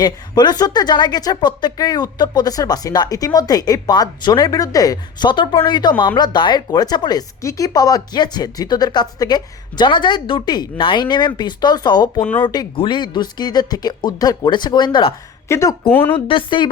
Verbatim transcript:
Police সূত্রে জানা গেছে প্রত্যেকেই উত্তরপ্রদেশের বাসিন্দা। ইতিমধ্যে এই পাঁচ জনের বিরুদ্ধে স্বতঃপ্রণোদিত মামলা দায়ের করেছে পুলিশ। কি কি পাওয়া গিয়েছে ধৃতদের কাছ থেকে জানা যায়, দুটি নাইন এম এম পিস্তল সহ পনেরোটি গুলি দুষ্কৃতীদের থেকে উদ্ধার করেছে গোয়েন্দারা। কিন্তু কোন উদ্দেশ্যেই